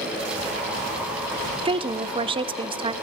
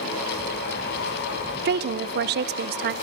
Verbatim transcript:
Drayton before Shakespeare's time.